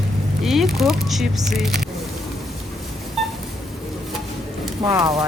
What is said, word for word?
И кок-чипсы. Мало.